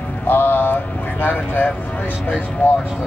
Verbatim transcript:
Uh, we managed to have three spacewalks